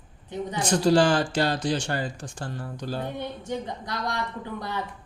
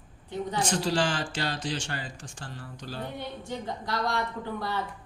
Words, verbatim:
ते उदाहरण तुला त्या तुझ्या शाळेत असताना तुला जे गावात कुटुंबात